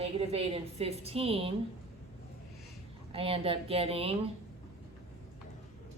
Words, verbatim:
Negative eight and fifteen, I end up getting